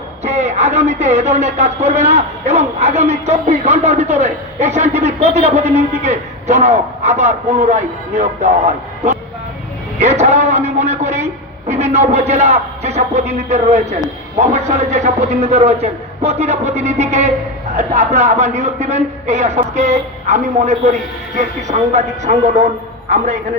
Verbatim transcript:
যে আগামীতে এ ধরনের কাজ করবে না এবং আগামী চব্বিশ ঘন্টার ভিতরে এশিয়ান টিভির প্রতিটা প্রতিনিধিকে যেন আবার পুনরায় নিয়োগ দেওয়া হয়। এছাড়াও আমি মনে করি বিভিন্ন উপজেলা যেসব প্রতিনিধিদের রয়েছেন, মফস্বলে যেসব প্রতিনিধি রয়েছেন, প্রতিটা প্রতিনিধিকে আপনারা আবার নিয়োগ দিবেন। এই আশাকে আমি মনে করি যে একটি সাংবাদিক সংগঠন আমরা এখানে